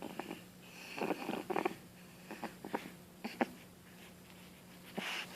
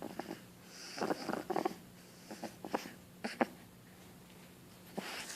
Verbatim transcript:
(no speech)